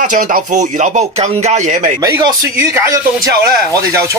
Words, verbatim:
蝦醬豆腐魚柳煲更加惹味。美國鱈魚解咗凍之後咧，我哋就